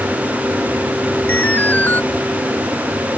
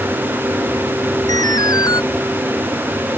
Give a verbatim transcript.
(no speech)